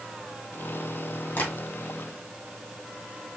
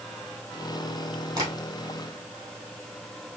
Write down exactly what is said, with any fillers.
(no speech)